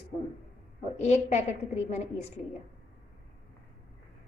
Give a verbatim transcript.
Spoon और एक packet के करीब मैंने ईस्ट लिया।